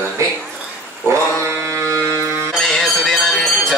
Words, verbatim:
ఓం